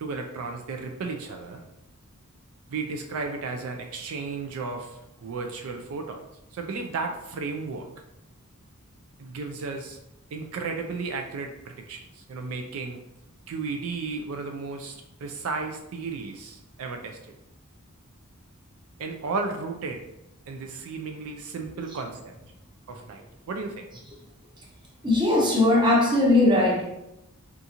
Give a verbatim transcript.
two electrons, they repel each other, we describe it as an exchange of virtual photons. So I believe that framework gives us incredibly accurate predictions, you know, making Q E D one of the most precise theories ever tested, and all rooted in this seemingly simple concept of night. What do you think? Yes, you are absolutely right.